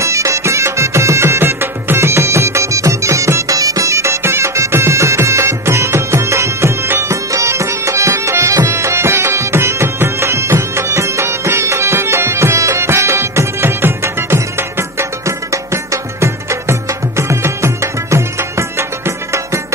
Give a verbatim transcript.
(no speech)